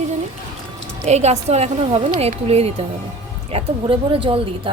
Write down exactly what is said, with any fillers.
জানি। এই গাছ তো আর এখন আর হবে না, এ তুলেই দিতে হবে। এত ভোরে ভোরে জল দিই তা